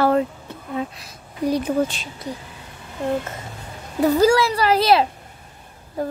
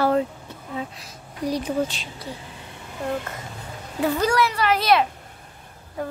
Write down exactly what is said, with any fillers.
Our uh, little chickie. Look. The villains are here.